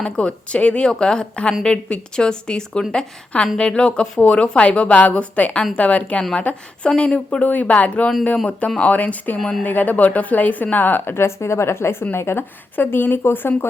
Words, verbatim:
మనకు వచ్చేది ఒక హండ్రెడ్ పిక్చర్స్ తీసుకుంటే హండ్రెడ్లో ఒక ఫోర్ ఫైవ్ బాగా వస్తాయి అంతవరకు అనమాట. సో నేను ఇప్పుడు ఈ బ్యాక్గ్రౌండ్ మొత్తం ఆరెంజ్ థీమ్ ఉంది కదా, బటర్ఫ్లైస్ నా డ్రెస్ మీద బటర్ఫ్లైస్ ఉన్నాయి కదా, సో దీనికోసం